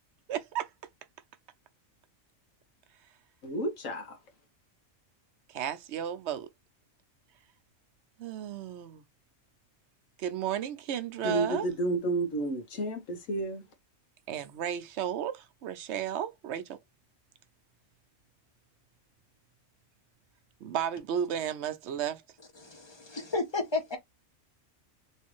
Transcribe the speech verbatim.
Ooh, child. Cast your vote. Oh. Good morning, Kendra. Doom, doom, doom, doom. The champ is here. And Rachel. Rachel. Rachel. Bobby Blue Band must have left.